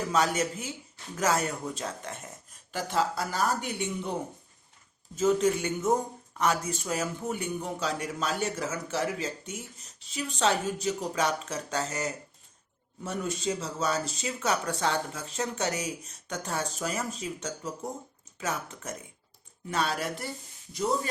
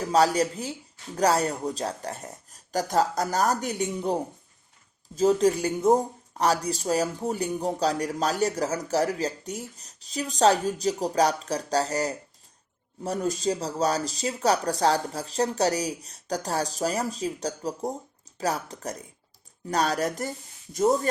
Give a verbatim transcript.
निर्माल्य भी ग्राह्य हो जाता है तथा अनादि लिंगों, ज्योतिर्लिंगों आदि स्वयंभू लिंगों का निर्माल्य ग्रहण कर व्यक्ति शिव सायुज्य को प्राप्त करता है। मनुष्य भगवान शिव का प्रसाद भक्षण करे तथा स्वयं शिव तत्व को प्राप्त करे। नारद, जो